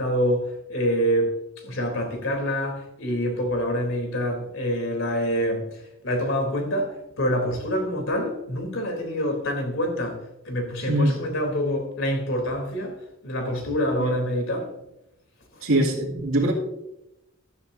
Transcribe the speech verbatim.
eh, o sea, practicarla y un poco a la hora de meditar eh, la, he, la he tomado en cuenta, pero la postura como tal nunca la he tenido tan en cuenta. ¿Me, si me puedes comentar un poco la importancia de la postura a la hora de meditar? Sí, es, yo creo